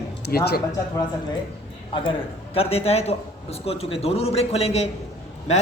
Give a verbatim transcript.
ये बच्चा थोड़ा सा जो है अगर कर देता है तो उसको चूँकि दोनों रूब्रिक खोलेंगे,